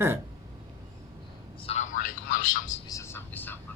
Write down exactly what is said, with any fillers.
হ্যাঁ।